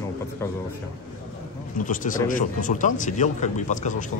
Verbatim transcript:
Ну, подсказывал всем. Ну, то есть ты сам что, консультант, сидел как бы и подсказывал, что